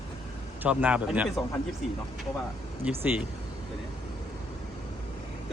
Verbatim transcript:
ชอบหน้าแบบนี้เป็นสองพันยี่สิบสี่เนาะเพราะว่ายี่สิบสี่